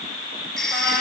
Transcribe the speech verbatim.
(no speech)